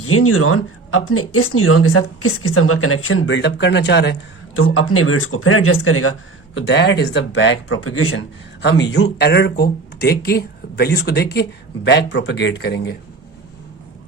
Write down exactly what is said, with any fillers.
ये न्यूरॉन अपने इस न्यूरॉन के साथ किस किस्म का कनेक्शन बिल्डअप करना चाह रहा है, तो वो अपने वेट्स को फिर एडजस्ट करेगा। तो that is the back propagation. हम यूं एरर को देख के, वैल्यूज को देख के बैक प्रोपेगेट करेंगे।